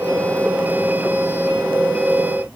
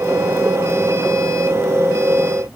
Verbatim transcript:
(no speech)